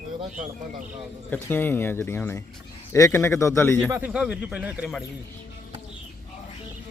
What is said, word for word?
ਇਹਦਾ ਛੜ ਭਾਂਡਾ ਸਾਲ ਦਾ ਇਕੱਠੀਆਂ ਹੀ ਆ ਜਿਹੜੀਆਂ ਹੁਣੇ। ਇਹ ਕਿੰਨੇ ਕ ਦੁੱਧ ਵਾਲੀ ਜੀ? ਬਾਤੀ ਵਿਖਾਓ ਵੀਰ ਜੀ ਪਹਿਲਾਂ ਇੱਕ ਰੇ ਮਾੜੀ ਜੀ।